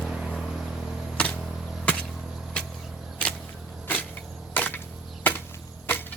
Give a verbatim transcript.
(no speech)